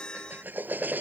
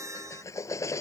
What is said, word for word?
(no speech)